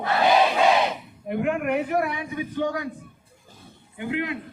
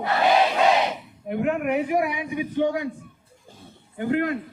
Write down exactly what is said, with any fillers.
Everyone raise your hands with slogans. Everyone.